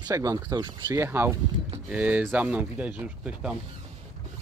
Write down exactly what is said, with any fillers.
przegląd, kto już przyjechał. Za mną widać, że już ktoś tam